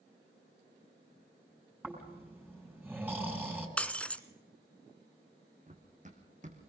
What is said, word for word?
(no speech)